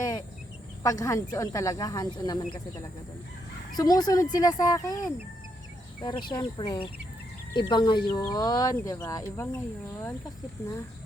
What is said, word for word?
Eh, pag hands-on talaga, hands-on naman kasi talaga doon. Sumusunod sila sa akin. Pero syempre, iba ngayon, di ba? Iba ngayon, kakit na.